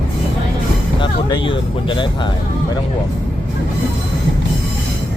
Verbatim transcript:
ถ้าคุณได้ยืนคุณจะได้ถ่ายไม่ต้องห่วง